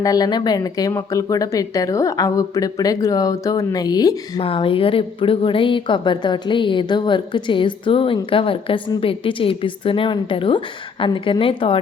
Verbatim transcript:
అలానే బెండకాయ మొక్కలు కూడా పెట్టారు. అవి ఇప్పుడిప్పుడే గ్రో అవుతూ ఉన్నాయి. మావయ్య గారు ఎప్పుడు కూడా ఈ కొబ్బరి తోటలో ఏదో వర్క్ చేస్తూ ఇంకా వర్కర్స్ని పెట్టి చేపిస్తూనే ఉంటారు. అందుకనే తోట